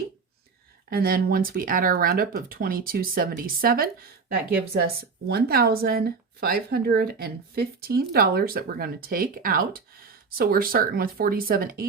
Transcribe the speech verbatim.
And then once we add our roundup of twenty-two seventy-seven, that gives us one thousand five hundred fifteen dollars that we're going to take out. So we're starting with forty-seven eighty.